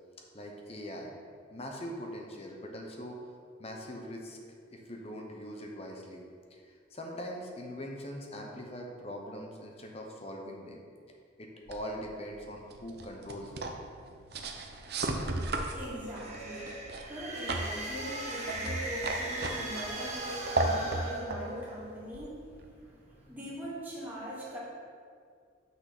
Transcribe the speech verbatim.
like A I. Massive potential, but also massive risk if you don't use it wisely. Sometimes inventions amplify problems instead of solving them. It all depends on who controls them. Exactly. You know, A I is working with modern A I company. They would charge